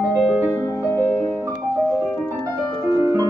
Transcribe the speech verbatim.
(no speech)